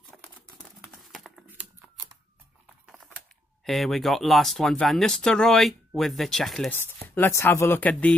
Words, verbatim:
Here we got last one, Van Nistelrooy with the checklist. Let's have a look at the